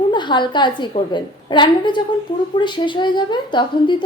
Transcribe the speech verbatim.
পুরো হালকা আঁচেই করবেন। রান্নাটা যখন পুরোপুরি শেষ হয়ে যাবে তখন দিতে